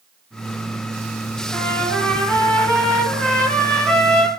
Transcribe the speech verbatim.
(no speech)